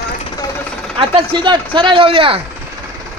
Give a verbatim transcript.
आता सीधा सरळ जाऊ द्या.